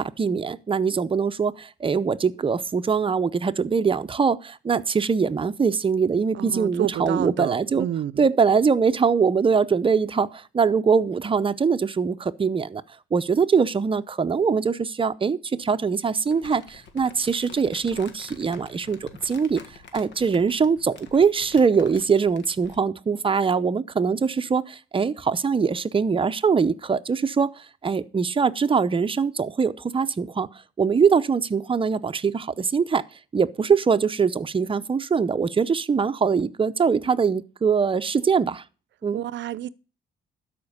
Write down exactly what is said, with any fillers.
避免。那你总不能说，哎，我这个服装啊，我给他准备两套，那其实也蛮费心力的。因为毕竟哦，五做不场舞本到的，来就嗯。对，本来就每场舞我们都要准备一套，那如果五套，那真的就是无可避免的。我觉得这个时候呢，可能我们就是需要，哎，去调整一下心态，那其实这也是一种体验嘛，也是一种经历。哎，这人生总归是有一些这种情况突发呀，我们可能就是说，哎，好像也是给女儿上了一课，就是说，哎，你需要知道人生总会有突发情况，我们遇到这种情况呢，要保持一个好的心态，也不是说就是总是一帆风顺的，我觉得这是蛮好的一个教育她的一个事件吧。嗯。哇，你